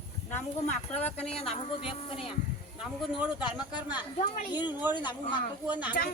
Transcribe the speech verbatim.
ನಮಗೂ ಮಕ್ಕಳ ಕನೆಯ ನಮಗೂ ಬೇಕು ಕನೆಯ ನಮಗೂ ನೋಡು ಧರ್ಮಕರ್ಮ ನೀನು ನೋಡಿ ನಮಗೂ ಮಕ್ಕಳಿಗೂ